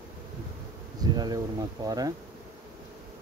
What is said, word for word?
zilele următoare.